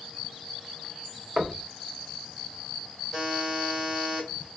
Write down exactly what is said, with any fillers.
(no speech)